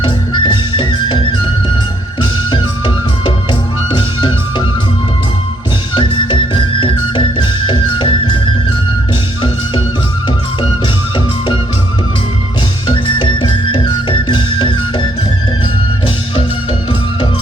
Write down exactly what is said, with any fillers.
(no speech)